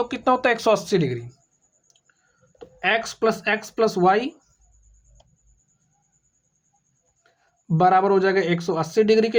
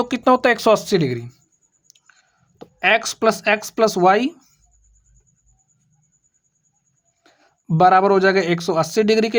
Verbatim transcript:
तो कितना होता है एक सौ अस्सी डिग्री। तो x plus x plus Y बराबर हो जाएगा एक सौ अस्सी डिग्री के।